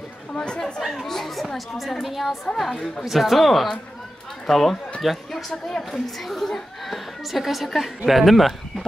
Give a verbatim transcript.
Ama sen, sen güçlüsün aşkım. Sen beni alsana. Sırtıma mı? Tamam gel. Yok şaka yaptım sevgilim. Şaka şaka. Beğendin mi?